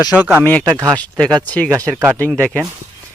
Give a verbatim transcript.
দর্শক আমি একটা ঘাস দেখাচ্ছি, ঘাসের কাটিং দেখেন।